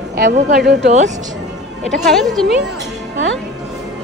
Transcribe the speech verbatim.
Avocado toast, এটা খাবে তো তুমি? হ্যাঁ